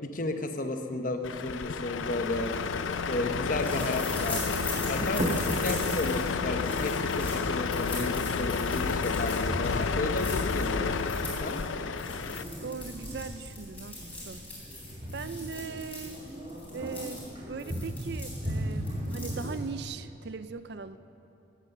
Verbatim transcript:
Bikini kasabasında uzun bir süre böyle e, güzel bir hayat var. Zaten kendisi de olmuş. Doğru, güzel düşündün, haklısın. Ben de e, böyle peki e, hani daha niş televizyon kanalı